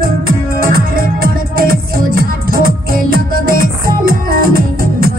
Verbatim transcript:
(no speech)